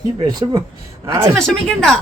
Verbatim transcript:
വിഷമം വിഷമിക്കണ്ട.